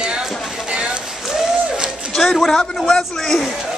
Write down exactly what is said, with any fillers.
Jade, what happened to Wesley?